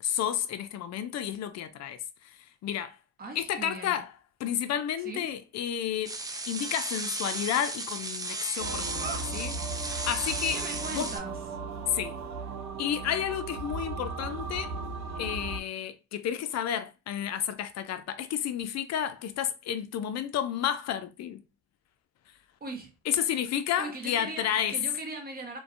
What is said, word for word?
sos en este momento y es lo que atraes. Mira, Ay, esta carta principalmente ¿Sí? eh, indica sensualidad y conexión profunda, ¿sí? Así que... ¿Qué me cuentas? Sí. Y hay algo que es muy importante eh, que tenés que saber eh, acerca de esta carta. Es que significa que estás en tu momento más fértil. Uy. Eso significa Uy, que, que quería, atraes. Que yo quería media naranja.